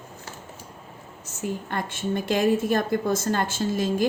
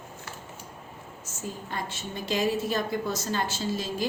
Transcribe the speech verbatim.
सी action, मैं कह रही थी कि आपके पर्सन एक्शन लेंगे